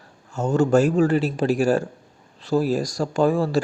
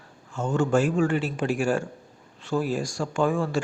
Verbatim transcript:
அவர் Bible reading படிக்கிறார். So ஏசப்பாவே வந்து